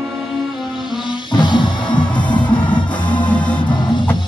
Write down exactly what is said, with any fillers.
(no speech)